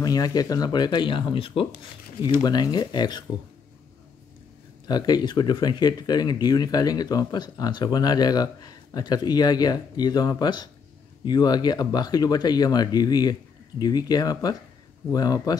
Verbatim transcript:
यहाँ क्या करना पड़ेगा, यहाँ हम इसको u बनाएंगे x को, ताकि इसको डिफ्रेंशिएट करेंगे, du निकालेंगे तो हमारे पास आंसर वन आ जाएगा। अच्छा तो ये आ गया, ये तो हमारे पास u आ गया। अब बाकी जो बचा ये हमारा dv है। dv क्या है हमारे पास, वो है हमारे पास